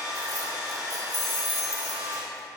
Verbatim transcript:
(no speech)